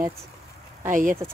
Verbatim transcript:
هيا